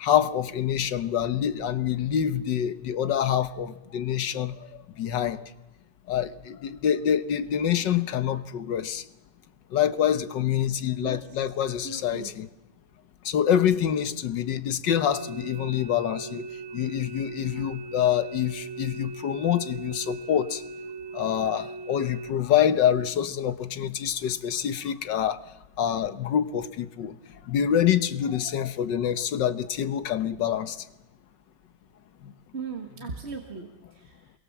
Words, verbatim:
half of a nation, we are li- and we leave the, the other half of the nation behind. Uh, the, the, the, the, the nation cannot progress. Likewise, the community, like, likewise, the society. So everything needs to be the, the scale has to be evenly balanced. You, you if you if you uh, if if you promote, if you support, uh, or if you provide uh, resources and opportunities to a specific uh, uh, group of people, be ready to do the same for the next, so that the table can be balanced. Hmm, absolutely.